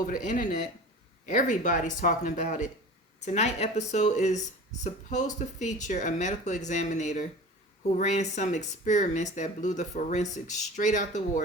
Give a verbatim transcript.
over the internet. Everybody's talking about it. Tonight's episode is supposed to feature a medical examiner who ran some experiments that blew the forensics straight out the water.